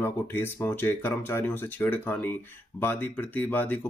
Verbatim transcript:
को ठेस पहुंचे, कर्मचारियों से छेड़खानी, वादी प्रतिवादी को